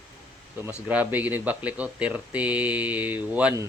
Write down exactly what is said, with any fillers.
So mas grabe gini backlight ko, thirty-one